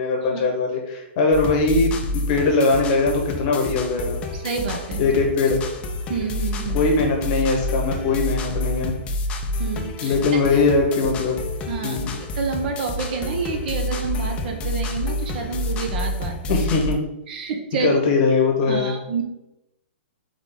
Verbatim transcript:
नगर पंचायत वाले अगर वही पेड़ लगाने लगे तो कितना बढ़िया हो जाएगा। सही बात है। एक एक पेड़, कोई मेहनत नहीं है इसका, में कोई मेहनत नहीं है, लेकिन वही है कि मतलब हाँ, इतना लंबा टॉपिक है ना ये कि अगर हम बात करते रहेंगे ना तो शायद हम पूरी रात बात करते ही रहेंगे। वो तो है।